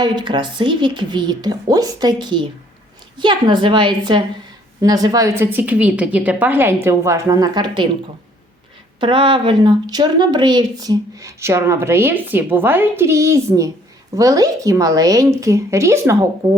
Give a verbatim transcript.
Красиві квіти, ось такі. Як називається, називаються ці квіти, діти? Погляньте уважно на картинку. Правильно, чорнобривці. Чорнобривці бувають різні, великі і маленькі, різного кольору.